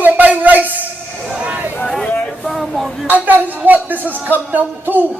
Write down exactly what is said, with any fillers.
by rice. And that is what this has come down to.